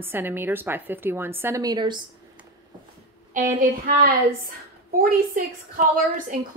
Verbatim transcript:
centimeters by fifty-one centimeters. And it has forty-six colors, including